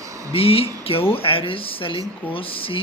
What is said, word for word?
B. Yahoo average selling cost. C.